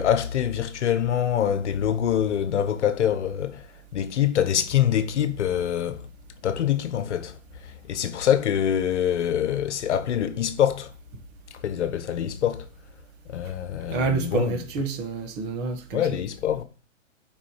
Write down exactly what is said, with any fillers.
Acheter virtuellement euh, des logos d'invocateurs euh, d'équipe, t'as des skins d'équipe, euh, t'as tout d'équipe en fait. Et c'est pour ça que euh, c'est appelé le e-sport. En fait, ils appellent ça les e-sports. Euh, Ah, le sport bon, virtuel, ça, ça donnerait un truc comme ouais, ça. les e-sports.